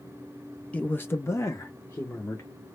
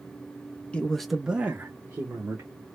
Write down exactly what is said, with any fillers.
It was the bear, he murmured.